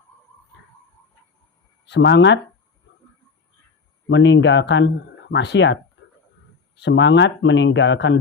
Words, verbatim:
Semangat meninggalkan maksiat, semangat meninggalkan